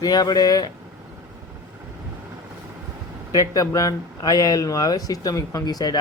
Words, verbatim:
અહીંયા આપણે tractor brand I I L નું આવે સિસ્ટમિક ફંગીસાઇડ